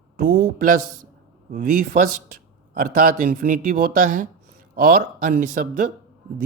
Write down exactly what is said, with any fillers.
two plus we first अर्थात infinitive होता है और अन्य शब्द